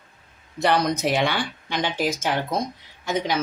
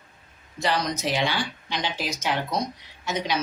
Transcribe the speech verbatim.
ஜாமுன் செய்யலாம். நல்லா டேஸ்ட்டாக இருக்கும். அதுக்கு நம்ம